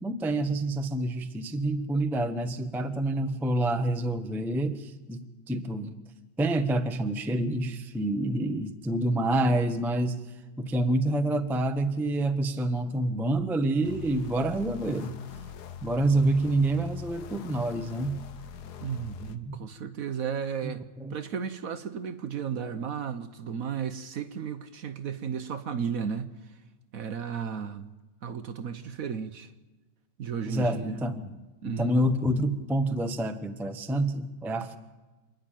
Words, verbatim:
não tem essa sensação de justiça e de impunidade, né? Se o cara também não for lá resolver, tipo, tem aquela questão do xerife e tudo mais, mas o que é muito retratado é que a pessoa monta um bando ali e bora resolver. Bora resolver que ninguém vai resolver por nós, né? Uhum, com certeza. É, praticamente lá você também podia andar armado, tudo mais. Você que meio que tinha que defender sua família, né? Era algo totalmente diferente de hoje Pois em é, dia. então, também Uhum. outro outro ponto dessa época interessante é a